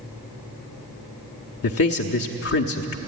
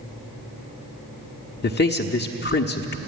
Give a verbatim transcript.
The face of this prince of